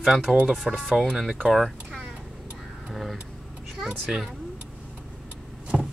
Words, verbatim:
Vent holder for the phone in the car, um, as you can see.